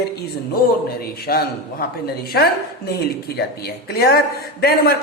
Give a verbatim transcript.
There is no narration, वहां पे narration नहीं लिखी जाती है। क्लियर? देन हमारे